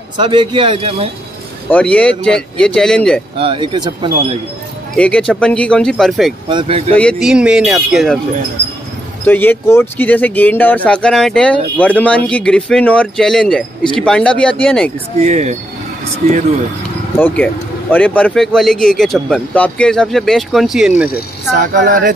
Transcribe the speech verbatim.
सब एक ही आइटम है। और ये ये चैलेंज है हाँ, एक छप्पन वाले की। एक छप्पन की कौन सी? परफेक्ट। परफेक्ट तो ये तीन मेन है आपके हिसाब से। तो ये कोर्ट्स की जैसे गेंडा और साकराट है, वर्धमान की ग्रिफिन और चैलेंज है। इसकी पांडा भी आती है ना? इसकी ये इसकी ये दो है। ओके। और ये परफेक्ट वाले की एक छप्पन। तो आपके हिसाब से बेस्ट कौन सी है इनमें से? साकराट है